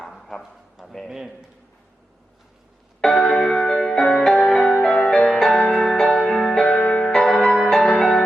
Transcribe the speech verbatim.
ครับอาเมน